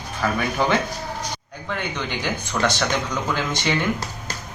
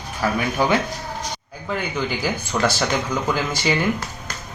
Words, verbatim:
Ferment হবে। একবার এই দইটাকে সোডার সাথে ভালো করে মিশিয়ে নিন।